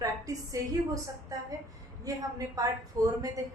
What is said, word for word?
Practice से ही हो सकता है। ये हमने पार्ट फोर में देखा।